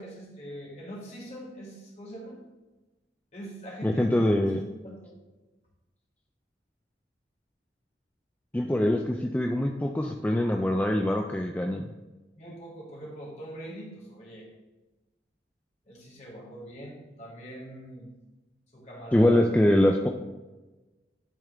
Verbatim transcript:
es este, en off-season es, ¿cómo se llama? Es Hay agente gente libre, no sé de... si Bien por él, es que sí te digo, muy pocos se aprenden a guardar el varo que ganan. muy poco. Por ejemplo, Tom Brady, pues oye, él sí se guardó bien. También su Igual es que camarada, las... po-